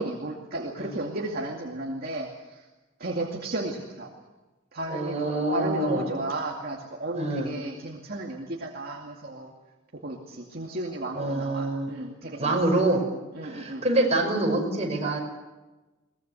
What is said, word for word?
예, 뭘, 그러니까 그렇게 연기를 잘하는지 몰랐는데 되게 딕션이 좋더라고. 발음이 너무, 발음이 너무 좋아. 그래가지고, 어우, 되게 괜찮은 연기자다 하면서 보고 있지. 김지훈이 왕으로 나와. 음, 되게 재밌어. 왕으로? 음, 음, 음. 근데 나는 언제 내가